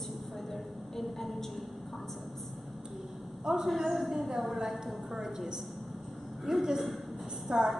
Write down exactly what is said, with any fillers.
further in energy concepts. Also, another thing that I would like to encourage is you just start